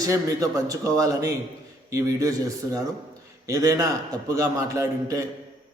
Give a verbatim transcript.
విషయం మీతో పంచుకోవాలని ఈ వీడియో చేస్తున్నాను. ఏదైనా తప్పుగా మాట్లాడి ఉంటే